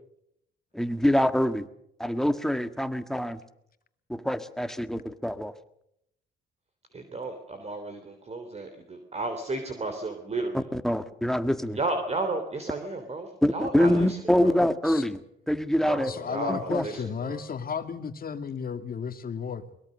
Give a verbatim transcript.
and you get out early, out of those trades, how many times will price actually go to the stop loss? It don't. I'm already gonna close that. I'll say to myself literally. No, you're not listening. Y'all, y'all don't. Yes, I am, bro. Y'all when you close out early, then you get out at. So I got a question, right? So how do you determine your your risk to reward?